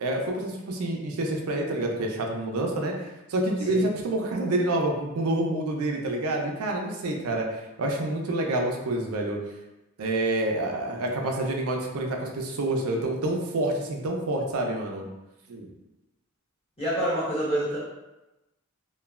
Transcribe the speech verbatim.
É, foi um processo, tipo assim, interessante pra ele, tá ligado? Que é chato com mudança, né? Só que tipo, ele já Sim. acostumou com a casa dele nova, com, com o novo mundo dele, tá ligado? E, cara, não sei, cara. Eu acho muito legal as coisas, velho. É, a, a capacidade de animal de se conectar com as pessoas, velho. Tão, tão forte, assim, tão forte, sabe, mano? Sim. E agora uma coisa doida